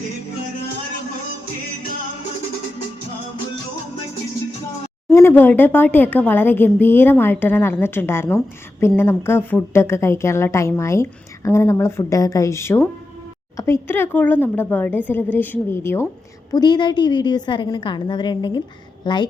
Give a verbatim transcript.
അങ്ങനെ ബർത്ത്ഡേ പാർട്ടിയൊക്കെ വളരെ ഗംഭീരമായിട്ട് തന്നെ നടന്നിട്ടുണ്ടായിരുന്നു. പിന്നെ നമുക്ക് ഫുഡൊക്കെ കഴിക്കാനുള്ള ടൈമായി. അങ്ങനെ നമ്മൾ ഫുഡൊക്കെ കഴിച്ചു. അപ്പോൾ ഇത്രയൊക്കെ ഉള്ളൂ നമ്മുടെ ബർത്ത്ഡേ സെലിബ്രേഷൻ വീഡിയോ. പുതിയതായിട്ട് ഈ വീഡിയോസ് ആരെങ്കിലും കാണുന്നവരുണ്ടെങ്കിൽ ലൈക്ക്